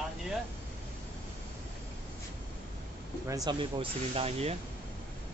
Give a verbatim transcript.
Down here. When some people sitting down here.